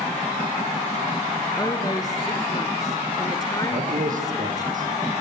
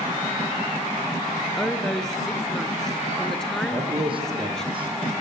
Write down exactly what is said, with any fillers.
Over those six months, from the time of the suspension,